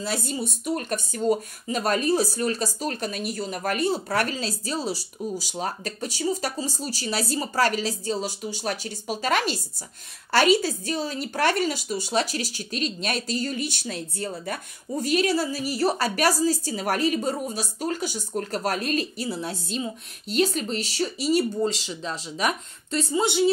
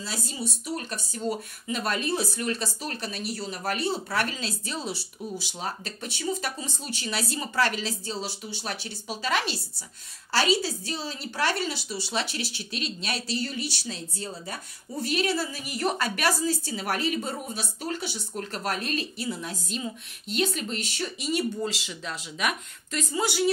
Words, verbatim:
На зиму столько всего навалилось, Лёлька столько на нее навалила, правильно сделала, что ушла. Так почему в таком случае Назима правильно сделала, что ушла через полтора месяца, а Рита сделала неправильно, что ушла через четыре дня? Это ее личное дело, да? Уверена, на нее обязанности навалили бы ровно столько же, сколько валили и на Назиму, если бы еще и не больше даже, да? То есть мы же не